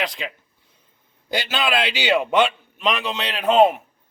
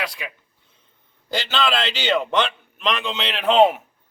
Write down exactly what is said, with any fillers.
basket. It's not ideal, but Mongo made it home.